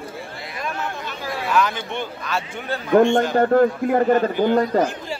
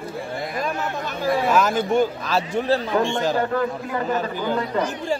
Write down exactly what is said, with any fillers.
আমি আজ জুলরেন গোল লাইনটা তো ক্লিয়ার করে দেন গোল লাইনটা